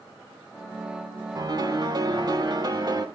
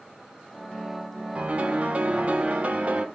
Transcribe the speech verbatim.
(no speech)